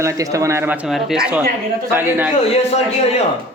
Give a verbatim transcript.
त्यस्तो बनाएर माछा मारे त्यो काली नाग यो सर्कियो यो